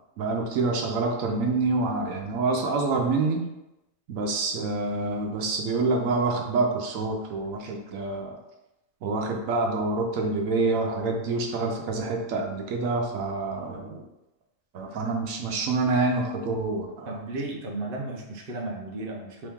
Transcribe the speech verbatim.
بقاله كتير شغال اكتر مني وع- يعني هو أص- اصغر مني. بس آه، بس بيقول لك بقى واخد بقى كورسات، وواخد آه، وواخد بقى دورات تدريبية والحاجات دي، واشتغل في كذا حتة قبل كده. ف... فأنا مش مشوني أنا يعني وخدوه. طب ليه؟ طب ما ده مش مشكله مع المدير او مشكله